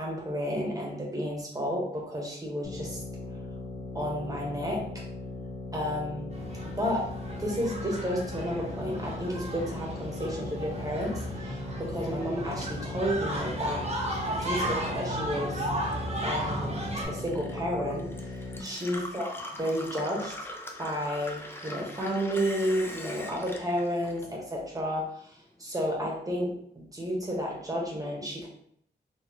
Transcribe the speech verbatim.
pampering and the being's fault because she was just on my neck. Um, but this is this goes to another point. I think it's good to have conversations with your parents, because my mum actually told me that due to the fact that she was um, a single parent, she felt very judged by, you know, family, you know, other parents, et cetera. So I think due to that judgment, she